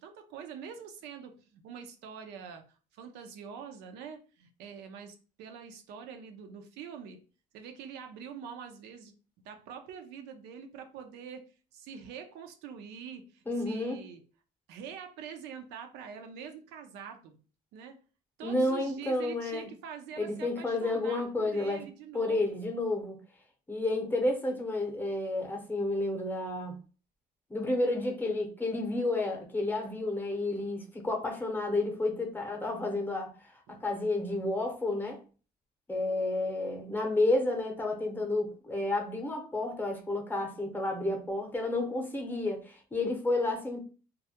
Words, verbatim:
tanta coisa, mesmo sendo uma história fantasiosa, né? É, mas pela história ali do, do filme, você vê que ele abriu mão, às vezes, da própria vida dele para poder se reconstruir, uhum. se reapresentar para ela, mesmo casado, né? Todos Não, os dias então, ele é, tinha que fazer ela ele se tem que fazer alguma coisa lá por, por ele, de novo. E é interessante, mas é, assim, eu me lembro da, do primeiro dia que ele, que ele viu ela, que ele a viu, né? E ele ficou apaixonado, ele foi tentar, ela estava fazendo a, a casinha de waffle, né? É, na mesa, né, tava tentando é, abrir uma porta, eu acho, colocar assim para ela abrir a porta, e ela não conseguia. E ele foi lá assim